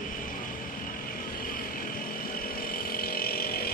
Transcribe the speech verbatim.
(no speech)